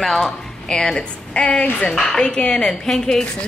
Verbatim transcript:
out, and it's eggs and bacon and pancakes and